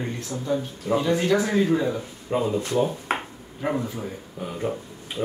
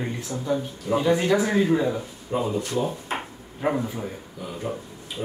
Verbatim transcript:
Really, sometimes drop. He does. He doesn't really do that though. Drop on the floor. Drop on the floor, yeah. Uh, drop.